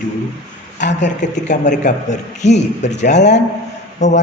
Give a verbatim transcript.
agar ketika mereka pergi berjalan